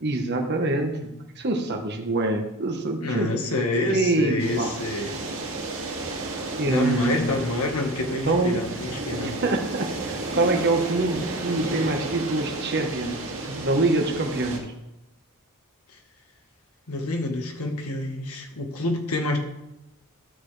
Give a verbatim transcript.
Exatamente. Tu sabes, bué. Tu Não, eu sabes- sei, eu Ei, sei, eu pá. sei. Dá Irã. mais, dá mais, mas porque tenho que Então, tirar, tenho que tirar. qual é que é o clube que tem mais títulos de Champions? Da Liga dos Campeões. Na Liga dos Campeões, o clube que tem mais